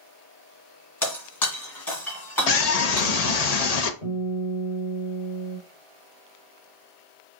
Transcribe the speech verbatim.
(no speech)